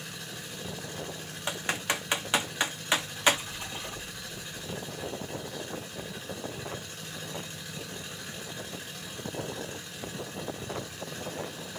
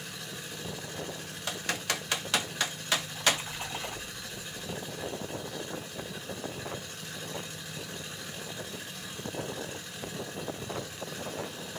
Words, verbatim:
(no speech)